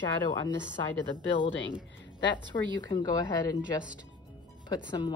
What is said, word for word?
shadow on this side of the building. That's where you can go ahead and just put some